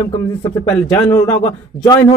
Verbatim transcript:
सबसे पहले ज्वाइन होना होगा, ज्वाइन